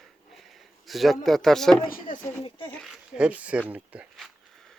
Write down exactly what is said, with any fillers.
Sıcakta atarsan hep serinlikte.